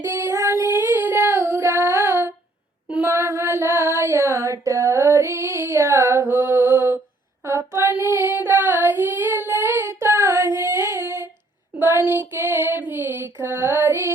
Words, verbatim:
दिहाली रौरा महलाया टरिया हो अपने रहिले काहे बन के भिखारी।